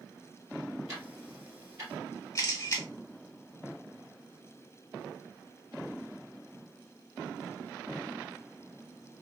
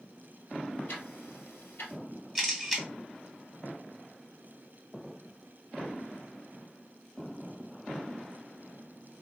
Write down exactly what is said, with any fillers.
(no speech)